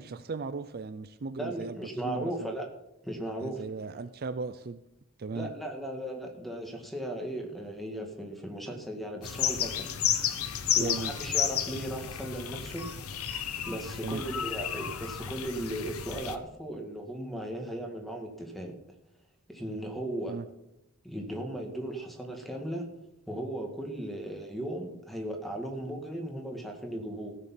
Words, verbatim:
شخصية معروفة يعني، مش مجرم لا زي مش مش الباتشينو معروفة، مثلا. لا مش معروفة. زي الشابو أقصد. لا تمام. لا لا لا لا، ده شخصية ايه، آه، هي في في المسلسل يعني، بس هو البطل. مم. ومحدش يعرف ليه راح سلم نفسه. بس كل مم. اللي بس كل اللي الفؤاد عارفه ان هم هي- هيعمل معاهم اتفاق ان هو مم. يدي هم يدوا له الحصانه الكامله، وهو كل يوم هيوقع لهم مجرم هم مش عارفين يجيبوه.